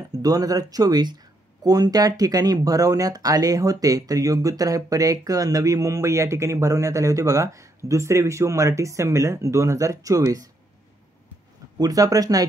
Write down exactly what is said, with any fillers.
दोन हजार चोवीस कोणत्या ठिकाणी भरवण्यात आले होते? तर योग्य उत्तर आहे पर्याय क नवी मुंबई या ठिकाणी भरवण्यात आले होते बघा दुसरे विश्व मराठी संमेलन दोन हजार चोवीस. पुढचा प्रश्न आहे